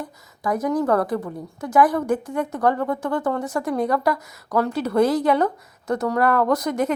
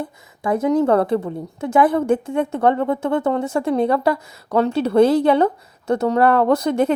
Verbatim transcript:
তাই জন্যই বাবাকে বলি। তো যাই হোক, দেখতে দেখতে গল্প করতে করতে তোমাদের সাথে মেকআপটা কমপ্লিট হয়েই গেল। তো তোমরা অবশ্যই দেখে